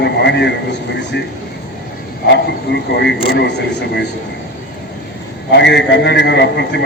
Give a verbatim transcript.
ಮಹನೀಯರನ್ನು ಸ್ಮರಿಸಿ ಆತ್ಮಪೂರ್ವಕವಾಗಿ ಗೌರವ ಸಲ್ಲಿಸ ಬಯಸುತ್ತೇನೆ. ಹಾಗೆಯೇ ಕನ್ನಡಿಗರು ಅಪ್ರತಿಮ